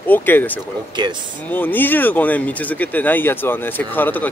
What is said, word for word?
オーケー ですよこれ。 オーケー です。もうにじゅうごねん見続けてないやつはね、セクハラとか